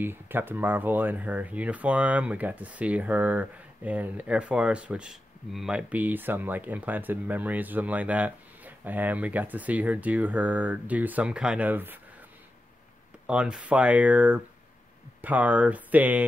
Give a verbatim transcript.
Captain Marvel in her uniform. We got to see her in Air Force, which might be some like implanted memories or something like that. And we got to see her do her do some kind of on fire power thing.